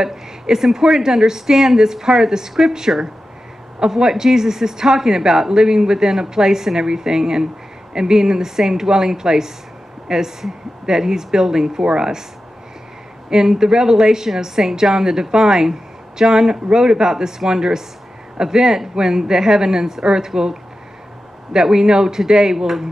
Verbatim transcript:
But it's important to understand this part of the scripture of what Jesus is talking about, living within a place and everything, and, and being in the same dwelling place as that he's building for us. In the Revelation of Saint John the Divine, John wrote about this wondrous event when the heaven and earth will, that we know today will